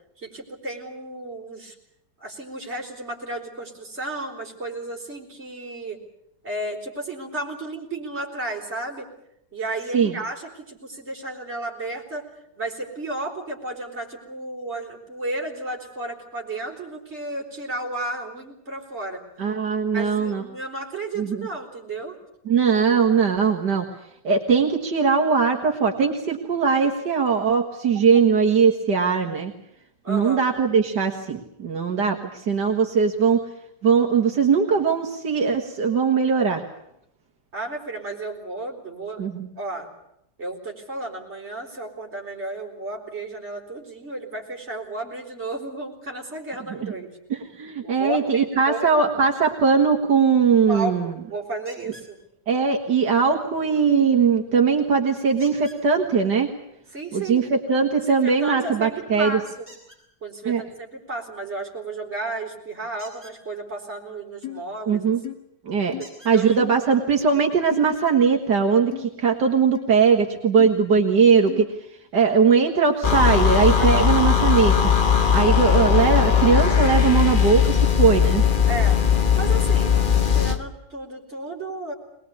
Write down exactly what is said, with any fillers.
que tipo tem uns, assim, uns restos de material de construção, umas coisas assim que, é, tipo assim, não tá muito limpinho lá atrás, sabe? E aí Sim. ele acha que, tipo, se deixar a janela aberta vai ser pior, porque pode entrar, tipo, a poeira de lá de fora aqui para dentro do que tirar o ar ruim para fora. Ah, não, assim, não. Eu não acredito, não, entendeu? Não, não, não. É, tem que tirar o ar para fora, tem que circular esse oxigênio aí, esse ar, né? Uhum. Não dá para deixar assim, não dá, porque senão vocês vão, vão vocês nunca vão se vão melhorar. Ah, minha filha, mas eu vou, eu vou, uhum. ó, eu tô te falando, amanhã, se eu acordar melhor, eu vou abrir a janela tudinho, ele vai fechar, eu vou abrir de novo e vamos ficar nessa guerra na noite. É, e passa, passa pano com... Álcool, vou fazer isso. É, e álcool e também pode ser desinfetante, né? Sim, o sim. desinfetante também mata bactérias. O desinfetante é. sempre passa, mas eu acho que eu vou jogar, espirrar água nas coisas, passar no, nos móveis, uhum. assim. É, ajuda bastante, principalmente nas maçanetas, onde que todo mundo pega, tipo banho do banheiro, que é, um entra, outro sai, aí pega na maçaneta. Aí a criança leva a mão na boca e se foi, né? É.